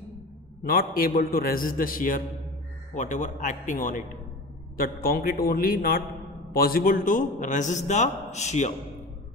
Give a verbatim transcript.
not able to resist the shear whatever acting on it. That concrete only not possible to resist the shear.